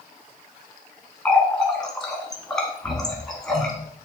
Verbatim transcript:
(no speech)